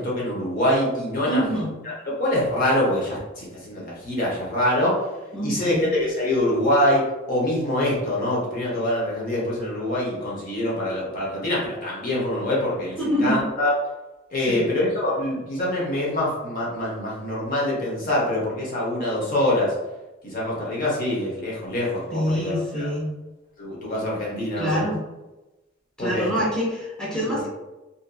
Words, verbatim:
toque en Uruguay y no en Ujú. Argentina, lo cual es raro porque ya si está haciendo la gira, ya es raro. Y sé de Ujú. gente que se ha ido a Uruguay, o mismo esto, ¿no? Primero tocaron en Argentina, después en Uruguay y consiguieron para, para Argentina, pero también fue en Uruguay porque les encanta. Eh, pero Sí. eso mm, quizás me, me es más, más, más, más normal de pensar, pero porque es a una o dos horas. Quizás Costa Rica sí, es lejos, lejos, como ir Sí, a sí. tu, tu caso Argentina, no sé. Claro, claro, no, Porque, aquí aquí es más